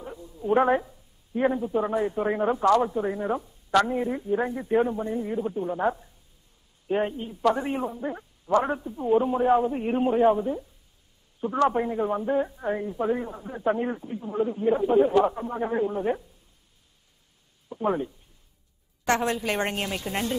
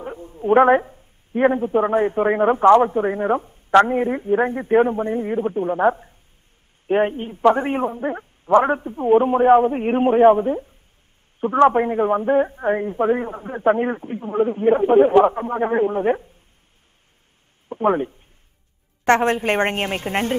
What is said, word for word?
உடலை தீயணைப்பு துறையினரும் காவல்துறையினரும் தண்ணீரில் இறங்கி தேடும் பணியில் ஈடுபட்டு உள்ளனர். இப்பகுதியில் வந்து வருடத்துக்கு ஒரு முறையாவது இருமுறையாவது சுற்றுலா பயணிகள் வந்து இப்பகுதியில் வந்து தண்ணீரில் குளிக்கும் பொழுது இறப்பது வழக்கமாகவே உள்ளது. தகவல்களை வழங்கியமைக்கு நன்றி.